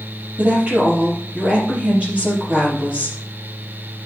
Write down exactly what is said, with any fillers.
But after all, your apprehensions are groundless.